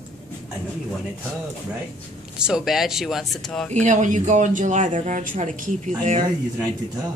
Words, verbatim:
I know you want to talk, right? So bad she wants to talk. You know, when you go in July, they're going to try to keep you there. I know you're trying to talk.